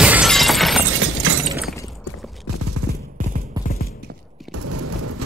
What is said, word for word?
(no speech)